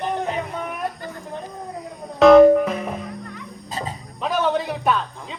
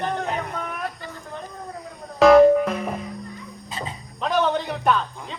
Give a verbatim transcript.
மனோ அவருக்கு விட்டார்.